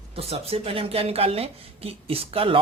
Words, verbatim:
तो सबसे पहले हम क्या निकाल लें कि इसका